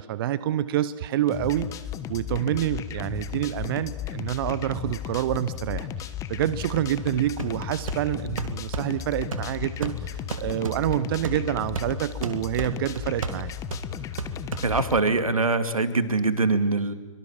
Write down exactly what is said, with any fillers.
فده هيكون مقياس حلو قوي ويطمني، يعني يديني الامان ان انا اقدر اخد القرار وانا مستريح. بجد شكرا جدا ليك، وحاسس فعلا ان النصيحه دي فرقت معايا جدا، وانا ممتن جدا على مساعدتك، وهي بجد فرقت معايا. العفو علي، انا سعيد جدا جدا ان